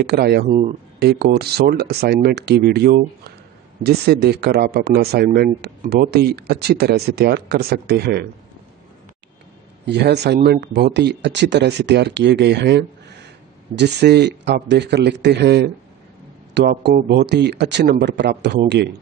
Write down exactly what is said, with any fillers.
लेकर आया हूँ एक और सोल्ड असाइनमेंट की वीडियो, जिससे देखकर आप अपना असाइनमेंट बहुत ही अच्छी तरह से तैयार कर सकते हैं। यह असाइनमेंट बहुत ही अच्छी तरह से तैयार किए गए हैं, जिससे आप देखकर लिखते हैं तो आपको बहुत ही अच्छे नंबर प्राप्त होंगे।